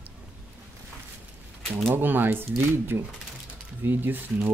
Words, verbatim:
Então, logo mais vídeo, vídeos novos.